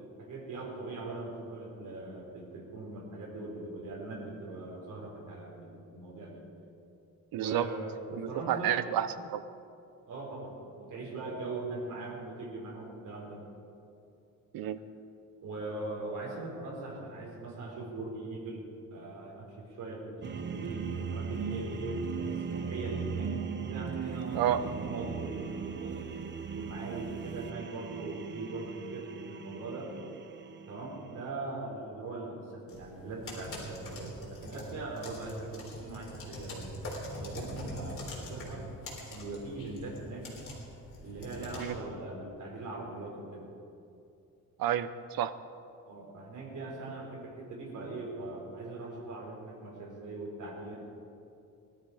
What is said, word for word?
الحاجات دي عقابيه على المستقبل بتكون من الحاجات دي والاعلانات بتبقى ظاهره فيها المواضيع دي. بالظبط، بنشوف وبصراحه على الحياة تبقى أحسن طبعا. اه طبعا تعيش بقى الجو هناك معاهم وتجري معاهم والكلام ده. مم. و... وعايز اسافر فرنسا عشان عايز مثلا اشوف برج ايفل، آه، امشي في شويه في الاماكن اللي هي اللي هي السياحيه اللي هناك. هنا عندنا اه مول معالم كده هناك برضه في برج كتير في الموضوع ده. تمام، ده اللي هو السفر يعني اللازم بتاع السفر. لكن الناس فيها انا برضه عايز اسافر عايز اسافر بيبقى في ايفنتات هناك اللي هي ليها علاقه بتعديل العربيات وكده. ايوه صح. اه فهناك دي عشان انا بحب الحته دي فايه فعايز اروح اشوف العربيات هناك ماشيه ازاي والتعديلات